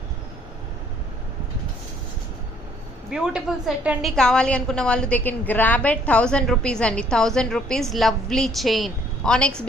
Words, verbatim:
Beautiful set అండి. కావాలి అనుకున్న వాళ్ళు they can grab it. Thousand rupees అండి, థౌజండ్ రూపీస్. Lovely chain, ఆనెక్స్